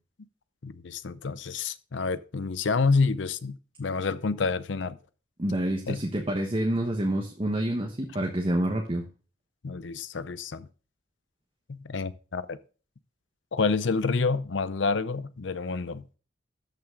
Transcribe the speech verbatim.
Listo, entonces, a ver, iniciamos y pues vemos el puntaje al final. Dale, listo. Si te parece, nos hacemos una y una así para que sea más rápido. Listo, listo. Eh, a ver, ¿cuál es el río más largo del mundo?